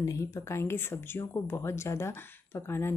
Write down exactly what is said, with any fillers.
नहीं पकाएंगे। सब्जियों को बहुत ज़्यादा पकाना